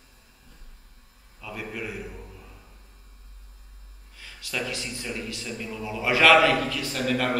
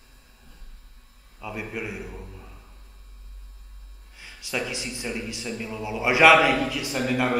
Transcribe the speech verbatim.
aby byli rovni. Statisíce lidí se milovalo a žádné dítě se nenarodilo.